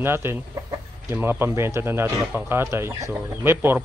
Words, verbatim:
natin yung mga pambenta na natin na pangkatay. So may four